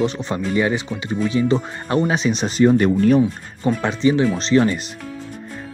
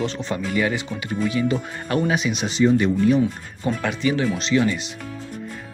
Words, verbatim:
o familiares, contribuyendo a una sensación de unión, compartiendo emociones.